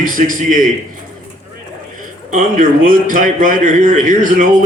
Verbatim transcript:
sixty-eight. Underwood typewriter here. Here's an old